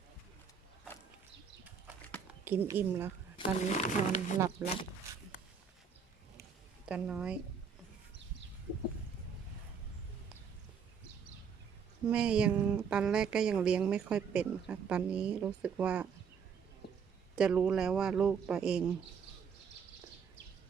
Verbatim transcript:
กินอิ่มแล้วตอนนี้นอนหลับแล้วตัวน้อยแม่ยังตอนแรกก็ยังเลี้ยงไม่ค่อยเป็นค่ะตอนนี้รู้สึกว่าจะรู้แล้วว่าลูกตัวเอง